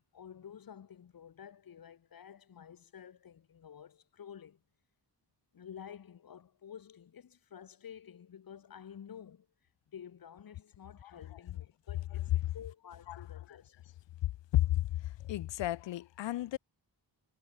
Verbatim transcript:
or do something productive, I catch myself thinking about scrolling, liking, or posting. It's frustrating because I know deep down it's not helping me, but it's so hard to resist. Exactly. And